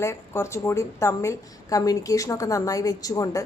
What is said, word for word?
കുറച്ചുകൂടി തമ്മിൽ കമ്മ്യൂണിക്കേഷനൊക്കെ നന്നായി വെച്ചുകൊണ്ട്